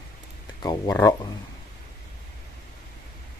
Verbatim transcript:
cầu rọ